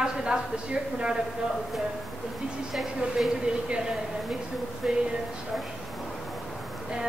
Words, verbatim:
Ik ben helaas geblesseerd, maar daardoor heb ik wel ook uh, de competitiesectie wat beter leren kennen en uh, mixed double twee uh, gestart.